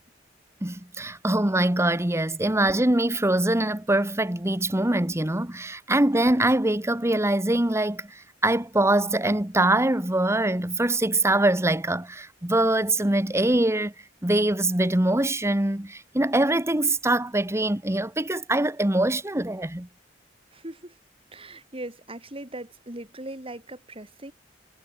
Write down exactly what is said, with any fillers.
Oh my God, yes. Imagine me frozen in a perfect beach moment, you know. And then I wake up realizing like I paused the entire world for six hours, like a birds mid-air, waves mid motion, you know, everything stuck between, you know, because I was emotional there. Yes, actually, that's literally like a pressing